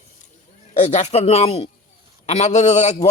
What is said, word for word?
এই গাছটার নাম আমাদের